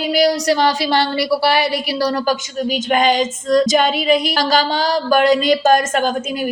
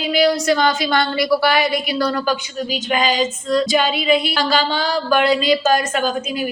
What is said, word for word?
ने उनसे माफी मांगने को कहा है, लेकिन दोनों पक्षों के बीच बहस जारी रही। हंगामा बढ़ने पर सभापति ने